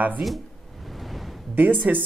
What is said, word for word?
desrespeitosa